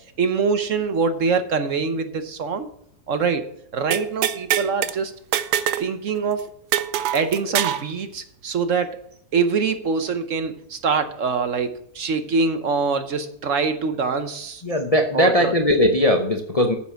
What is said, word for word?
emotion what they are conveying with this song. All right, right now people are just thinking of adding some beats so that every person can start uh, like shaking or just try to dance Yeah, that that I or can relate. Yeah, it's because